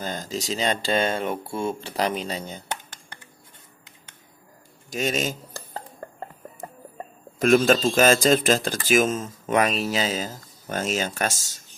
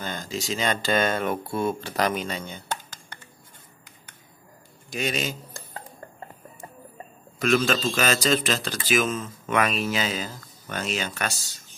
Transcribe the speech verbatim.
Nah, di sini ada logo Pertamina-nya. Oke, ini belum terbuka aja udah tercium wanginya ya, wangi yang khas